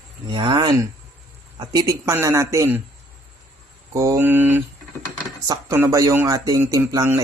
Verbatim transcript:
Yan. At titikpan na natin kung sakto na ba yung ating timplang na